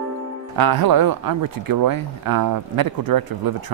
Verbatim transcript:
Uh, hello, I'm Richard Gilroy, uh, Medical Director of Liver Transplant.